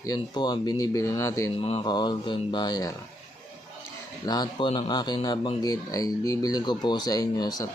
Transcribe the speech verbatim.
Yan po ang binibili natin mga ka-all-coin buyer. Lahat po ng aking nabanggit ay bibili ko po sa inyo sa